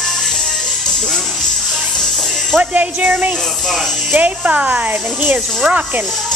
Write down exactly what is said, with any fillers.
What day, Jeremy? Uh, five. Day five, and he is rocking.